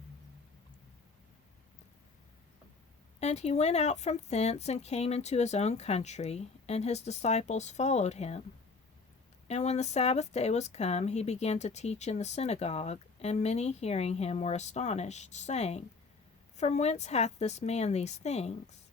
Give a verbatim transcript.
And he went out from thence and came into his own country, and his disciples followed him. And when the Sabbath day was come, he began to teach in the synagogue, and many hearing him were astonished, saying, From whence hath this man these things?